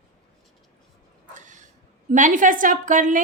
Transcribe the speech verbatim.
manifest आप कर लें